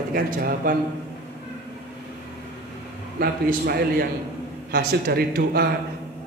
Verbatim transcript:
Perhatikan jawaban Nabi Ismail yang hasil dari doa